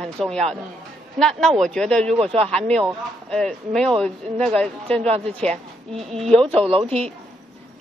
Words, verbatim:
很重要的。嗯、那那我觉得，如果说还没有呃没有那个症状之前，游走楼梯。